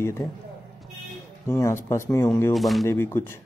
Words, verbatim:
ये थे, यहीं आसपास में होंगे वो बंदे भी कुछ।